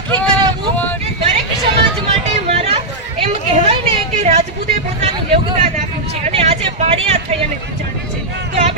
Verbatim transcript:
દરેક સમાજ માટે મારા એમ કહેવાય ને કે રાજપૂતે પોતાનું યોગદાન આપ્યું છે અને આજે પાડિયા થઈ અને પહોંચાડે છે. તો